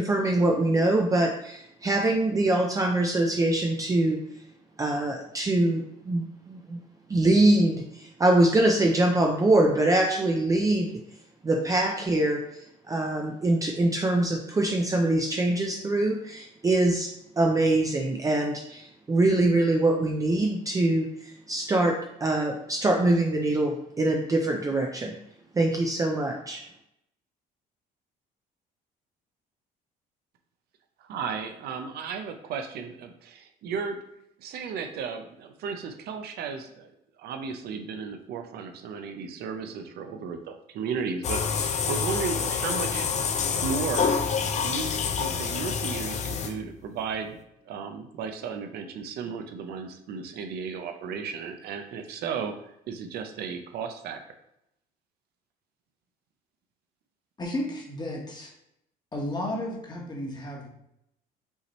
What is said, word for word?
confirming what we know, but having the Alzheimer's Association to uh, to lead, I was going to say jump on board, but actually lead the pack here um, in, in terms of pushing some of these changes through is amazing, and really, really what we need to start uh, start moving the needle in a different direction. Thank you so much. Hi, um, I have a question. You're saying that, uh, for instance, Kelsch has obviously been in the forefront of so many of these services for older adult communities, but I was wondering how much more you think your community can do to provide um, lifestyle interventions similar to the ones from the San Diego operation, and, and if so, is it just a cost factor? I think that a lot of companies have